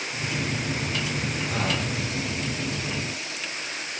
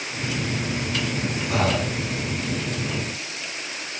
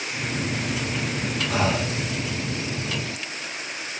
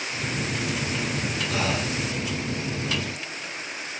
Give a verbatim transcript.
(no speech)